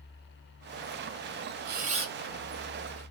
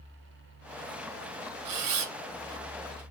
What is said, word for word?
(no speech)